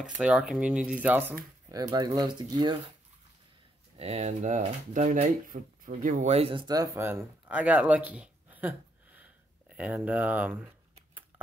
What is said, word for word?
Say our community is awesome. Everybody loves to give and uh, donate for, for giveaways and stuff. And I got lucky. And um,